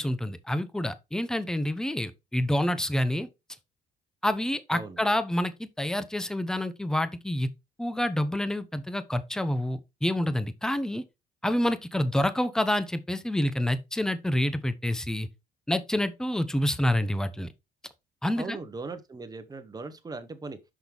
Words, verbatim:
ఉంటుంది. అవి కూడా ఏంటంటే అండి ఇవి ఈ డోనట్స్ గాని, అవి అవును. అక్కడ మనకి తయారు చేసే విధానంకి వాటికి ఎక్కువగా డబ్బులనేవి పెద్దగా ఖర్చవ్వవు. ఏముండదండి. కానీ అవి మనకిక్కడ దొరకవు కదా! అని చెప్పేసి వీళ్ళకి నచ్చినట్టు రేట్ పెట్టేసి, నచ్చినట్టు చూపిస్తున్నారండి వాటిల్ని. అందుక అవును. డోనట్స్ మీరు చెప్పినట్టు డోనట్స్ కూడా అంటే పోనీ